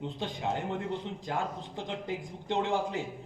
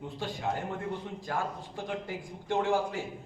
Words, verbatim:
नुसतं शाळेमध्ये बसून चार पुस्तकं टेक्स्टबुक तेवढे वाचले